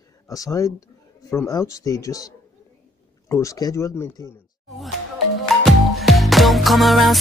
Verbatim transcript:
aside from outstages or scheduled maintenance. Don't come around